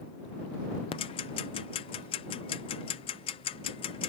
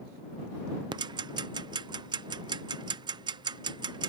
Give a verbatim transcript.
(no speech)